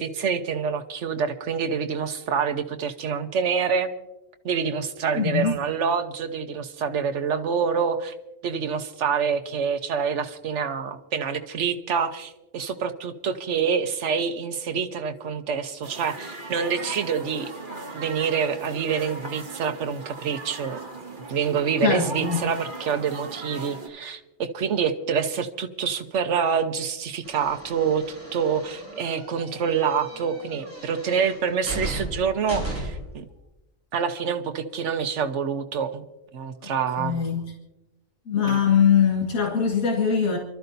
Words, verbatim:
svizzeri tendono a chiudere, quindi devi dimostrare di poterti mantenere, devi dimostrare di avere un alloggio, devi dimostrare di avere il lavoro, devi dimostrare che ce l'hai la fedina penale pulita e soprattutto che sei inserita nel contesto, cioè non decido di venire a vivere in Svizzera per un capriccio, vengo a vivere in Certo. Svizzera perché ho dei motivi e quindi deve essere tutto super eh, giustificato, tutto eh, controllato, quindi per ottenere il permesso di soggiorno alla fine un pochettino mi ci è voluto eh, tra... Ok. Ma mm, c'è la curiosità che ho io